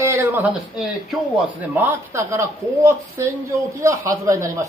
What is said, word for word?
えー、ガズマンさんです。えー、今日はですね、マキタから高圧洗浄機が発売になりまし